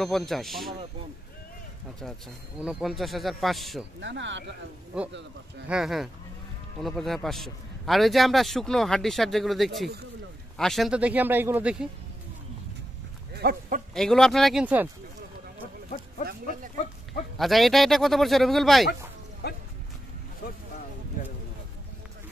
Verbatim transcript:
উনপঞ্চাশ। আচ্ছা আচ্ছা, উনপঞ্চাশ হাজার পাঁচশো। হ্যাঁ হ্যাঁ, উনপঞ্চাশ হাজার পাঁচশো। আর ওই যে আমরা শুকনো হাড্ডি সার যেগুলো দেখছি, আসেন তো দেখি আমরা এইগুলো দেখি। এগুলো আপনারা কিনছেন? আচ্ছা, এটা এটা কত বলছে রবিকুল ভাই?